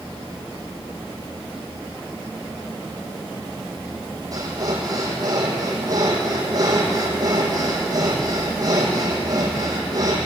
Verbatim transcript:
(no speech)